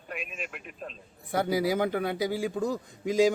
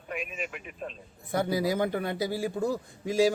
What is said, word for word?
sir నేను ఏమంటున్నా అంటే వీళ్ళు ఇప్పుడు వీళ్ళు